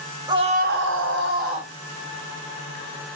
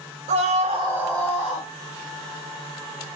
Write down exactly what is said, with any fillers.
(no speech)